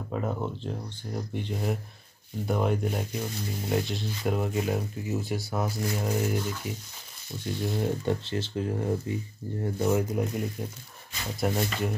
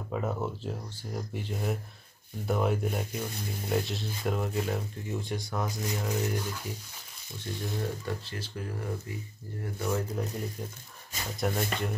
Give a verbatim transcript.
पड़ा और जो है उसे अभी जो है दवाई दिला के और नेबुलाइजेशन करवा के लाया, क्योंकि उसे सांस नहीं आ रहा है। ये देखिए उसे जो है दक्षेश को जो है अभी जो है दवाई दिला के लेके आता, अचानक जो है